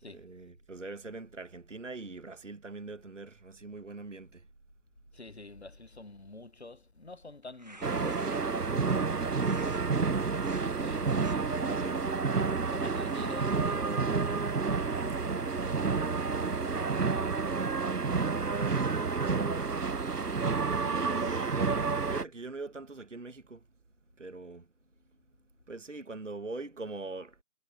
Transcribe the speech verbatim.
Sí. Eh, pues debe ser entre Argentina y Brasil, también debe tener así muy buen ambiente. Sí, sí, en Brasil son muchos, no son tan... Fíjate que yo no he ido tantos aquí en México, pero pues sí, cuando voy, como